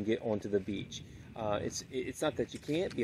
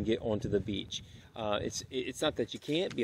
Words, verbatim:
get onto the beach. Uh, it's it's not that you can't be